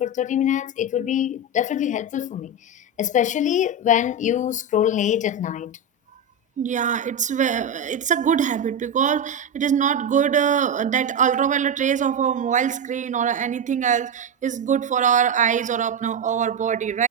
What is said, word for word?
for thirty minutes, it would be definitely helpful for me, especially when you scroll late at night. Yeah, it's ve- it's a good habit because it is not good uh, that ultraviolet rays of a mobile screen or anything else is good for our eyes or up our body, right?